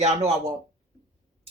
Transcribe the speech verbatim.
Y'all know I won't.